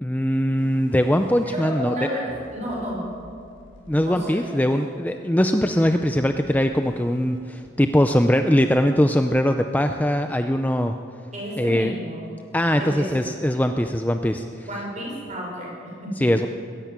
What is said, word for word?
Mm, de One Punch Man, no. De, No, no. ¿No es One Piece? De un, de- ¿no es un personaje principal que tiene ahí como que un tipo sombrero, literalmente un sombrero de paja? Hay uno... Ese mismo. eh, ah, entonces Ese. es, es One Piece, es One Piece. One Piece. Ah, ok. Sí, es.